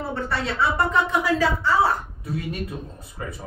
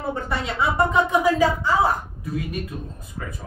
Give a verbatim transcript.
Mau bertanya, apakah kehendak Allah? Do we need to scratch